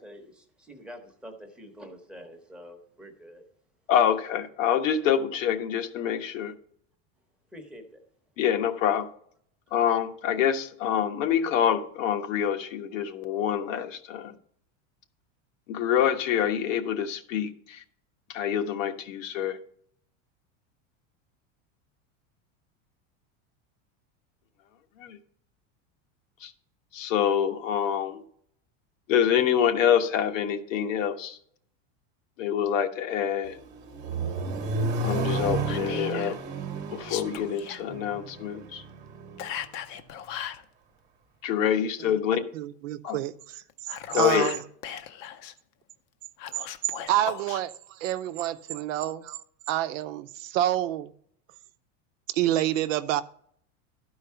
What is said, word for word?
She forgot the stuff that she was going to say, so we're good. Oh, okay. I'll just double checking just to make sure. Appreciate that. Yeah, no problem. Um, I guess um, let me call on Griotchi just one last time. Griotchi, are you able to speak? I yield the mic to you, sir. All right. So, um, does anyone else have anything else they would like to add? I'm just opening it up before we get into announcements. Jarrell, you still gleaming? Real quick. Go ahead. Um, I want everyone to know I am so elated about